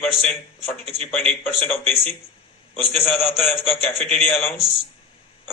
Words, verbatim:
Percent forty three point eight percent of basic. उसके साथ आता है आपका कैफेटेरिया अलाउंस